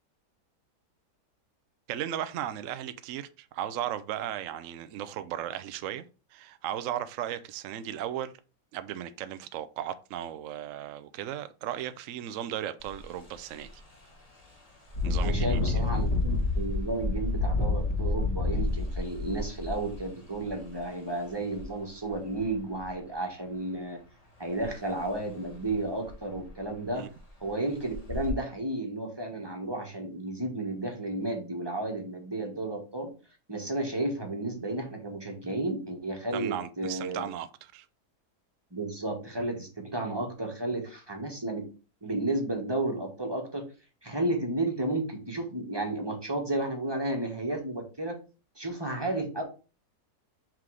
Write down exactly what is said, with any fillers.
اتكلمنا بقى احنا عن الاهلي كتير، عاوز اعرف بقى يعني نخرج بره الاهلي شوية. عاوز اعرف رأيك السنة دي الاول قبل ما نتكلم في توقعاتنا و- وكده. رأيك في نظام دوري ابطال اوروبا السنة دي، النظام انا شايف الجديد. بصراحه ان النظام الجديد بتاع دوري ابطال اوروبا يمكن في الناس في الاول كانت بتقول لك ده هيبقى زي نظام السوبر ليج وهيبقى عشان آه، هيدخل عوائد ماديه اكتر والكلام ده. مم. هو يمكن الكلام ده حقيقي ان هو فعلا عملوه عشان يزيد من الدخل المادي والعوائد الماديه لدوري الابطال. بس انا شايفها بالنسبه لنا احنا كمشجعين ان هي خلت، استمتع استمتعنا اكتر. بالظبط، خلت استمتاعنا اكتر، خلت حماسنا بال- بالنسبه لدوري الابطال اكتر. خلت ان انت ممكن تشوف يعني ماتشات زي ما احنا بنقول عليها نهائيات مبكره، تشوفها عادي في